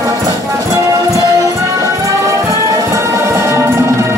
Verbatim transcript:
(no speech)